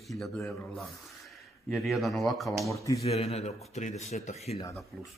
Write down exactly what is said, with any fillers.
hiljadu eura lagano. Jer jedan ovakav amortizer je negdje oko trideset hiljada plus